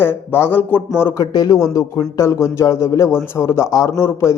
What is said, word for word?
ಬಾಗಲಕೋಟ್ ಮಾರುಕಟ್ಟೆಯಲ್ಲಿ ಒಂದು ಕ್ವಿಂಟಲ್ ಗೊಂಜಾಳದ ಬೆಲೆ ಒಂದ್ ಸಾವಿರದ ಆರುನೂರು ರೂಪಾಯಿ